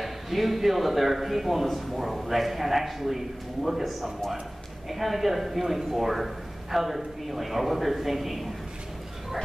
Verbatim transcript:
Do you feel that there are people in this world that can actually look at someone and kind of get a feeling for how they're feeling or what they're thinking?